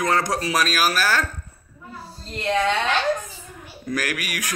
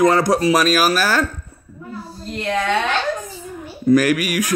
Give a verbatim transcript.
You want to put money on that? Yes. Maybe you should.